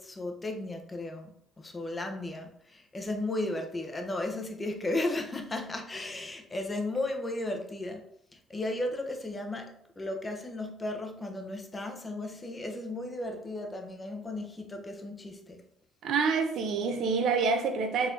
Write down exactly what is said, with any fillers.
Zootecnia, creo, o Zoolandia. Esa es muy divertida. No, esa sí tienes que verla. Esa es muy, muy divertida. Y hay otro que se llama Lo que hacen los perros cuando no estás, algo así. Esa es muy divertida también. Hay un conejito que es un chiste. Ah, sí, sí, La vida secreta de